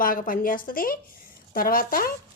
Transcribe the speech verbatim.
బాగా పనిచేస్తుంది. తర్వాత